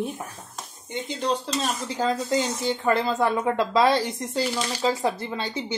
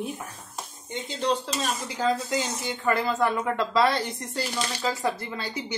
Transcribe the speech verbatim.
देखिए दोस्तों, मैं आपको दिखाना चाहता हूँ इनके खड़े मसालों का डब्बा है, इसी से इन्होंने कल सब्जी बनाई थी।